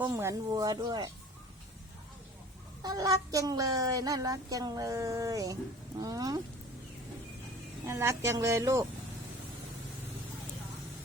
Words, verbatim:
ก็เหมือนวัวด้วยน่ารักจังเลยน่ารักจังเลยอืมน่ารักจังเลยลูก